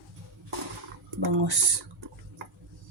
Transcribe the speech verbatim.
Bangus.